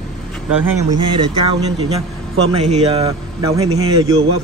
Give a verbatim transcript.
Đời hai nghìn mười hai đời cao nha anh chị nha. Form này thì đầu hai nghìn mười hai là vừa qua